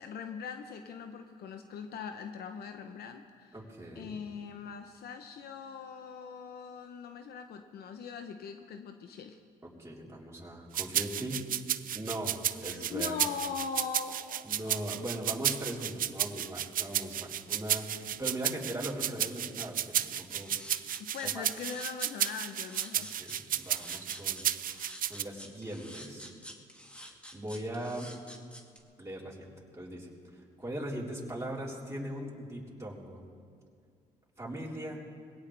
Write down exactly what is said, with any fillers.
Rembrandt, sé que no porque conozco el, ta- el trabajo de Rembrandt. Ok. Eh, Masaccio no me suena conocido, así que digo que es Botticelli. Ok, vamos a confiar en ti. No, es real. No. No, bueno, vamos tres minutos, vamos mal, vamos mal. Una, pero mira que era lo que se había mencionado, que tampoco. Pues es que no me sonaba, entonces. Ok, vamos con, con las siguientes. Voy a leer la siguiente. Entonces dice, ¿cuáles de las siguientes palabras tiene un diptongo? Familia,